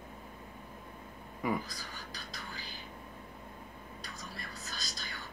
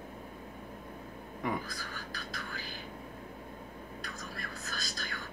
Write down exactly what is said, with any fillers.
教わった通りとどめを刺したよ。